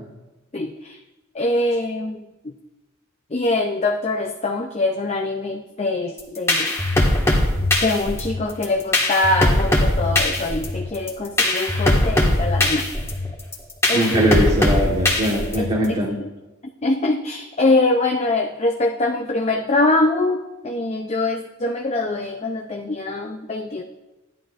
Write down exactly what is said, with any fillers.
Sí. Eh, y en Doctor Stone, que es un anime de, de, de un chico que le gusta mucho todo eso y que quiere construir un puente entre las naciones. Nunca lo he visto, la verdad. Bueno, cuéntame entonces. Eh, bueno, eh, respecto a mi primer trabajo, eh, yo, es- yo me gradué cuando tenía veinte,